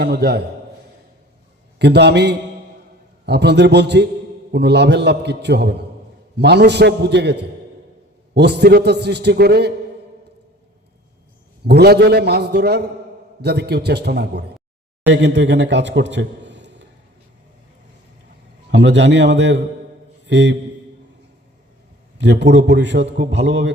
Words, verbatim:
যায়, কিন্তু আমি আপনাদের বলছি কোনো লাভের লাভ কিচ্ছু হবে না। মানুষ সব বুঝে গেছে, অস্থিরতা সৃষ্টি করে ঘোলা জলে মাছ ধরার যাতে কেউ চেষ্টা না করে, কিন্তু এখানে কাজ করছে। আমরা জানি আমাদের এই যে পুর পরিষদ খুব ভালোভাবে